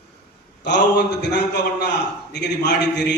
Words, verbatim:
ತಾವು ಒಂದು ದಿನಾಂಕವನ್ನ ನಿಗದಿ ಮಾಡಿದ್ದೀರಿ.